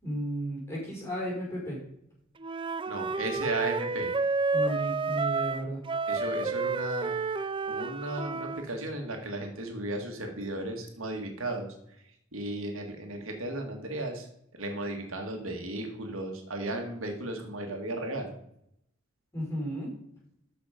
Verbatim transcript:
Mm, X A M P P. No, S A M P. No, ni, ni idea, la verdad. Eso, eso era una, como una, una aplicación en la que la gente subía sus servidores modificados. Y en el, en el G T A San Andreas le modificaban los vehículos, habían vehículos como de la vida real. Ujú.